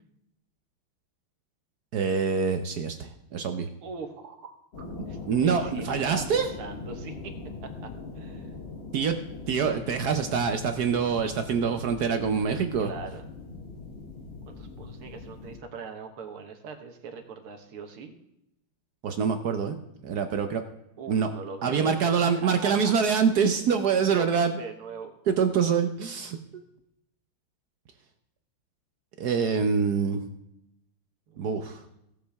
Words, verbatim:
Eh, sí, este, es obvio. Uf, No, sí, ¿fallaste? un tanto, sí. Tío, tío, Texas está, está haciendo, está haciendo frontera con México. Claro. ¿Cuántos puntos tiene que hacer un tenista para ganar un juego? Bueno, esta tienes que recordar sí o sí. Pues no me acuerdo, ¿eh? Era, pero creo. Uf, no No. lo Había creo. marcado la, marqué la misma de antes. No puede ser verdad. De nuevo. Qué tonto soy. Em, Uf.